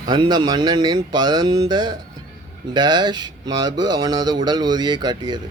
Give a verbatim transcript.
அந்த மன்னனின் பரந்த டேஷ் மார்பு அவனது உடல் உறுதியை காட்டியது.